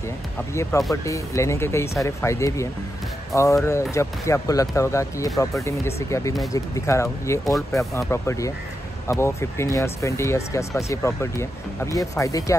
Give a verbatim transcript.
अब ये प्रॉपर्टी लेने के कई सारे फ़ायदे भी हैं, और जब कि आपको लगता होगा कि ये प्रॉपर्टी में, जैसे कि अभी मैं दिखा रहा हूँ, ये ओल्ड प्रॉपर्टी है, अब वो फिफ्टीन ईयर्स ट्वेंटी ईयर्स के आसपास ये प्रॉपर्टी है। अब ये फ़ायदे क्या